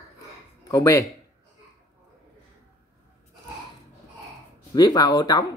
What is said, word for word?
Câu B, viết vào ô trống